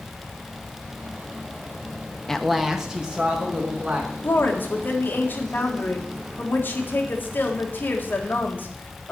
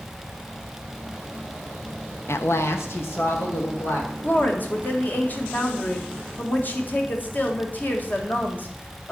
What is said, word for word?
At last he saw the little black Florence within the ancient boundary, from which she taketh still her tierce and nuns.